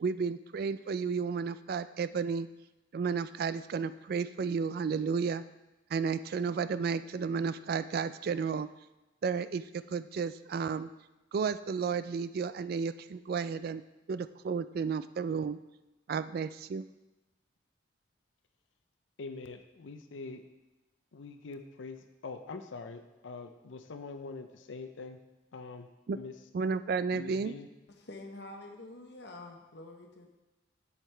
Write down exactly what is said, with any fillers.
We've been praying for you, you woman of God, Ebony. The man of God is going to pray for you. Hallelujah. And I turn over the mic to the man of God, God's General. Sir, if you could just um, go as the Lord leads you, and then you can go ahead and do the closing of the room. God bless you. Amen. We say, we give praise. Oh, I'm sorry. Uh, was someone wanted to say anything? Um, Miss Man of God, Naveen. Saying hallelujah. Glory to